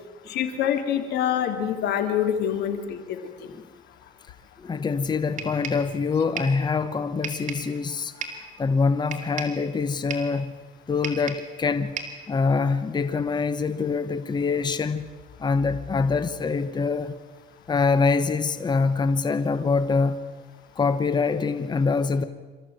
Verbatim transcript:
She felt it uh, devalued human creativity. I can see that point of view. I have complex issues that one of hand it is a tool that can uh, decriminalize it to the creation and that others it uh, uh, raises uh, concern about uh, copywriting and also the